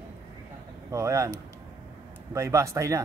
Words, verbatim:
O, ayan. Iba-iba style niya.